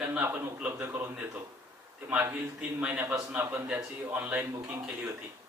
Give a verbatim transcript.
त्यांना आपण उपलब्ध करून देतो. ते मागील तीन महिन्यापासून आपण त्याची ऑनलाईन बुकिंग केली होती.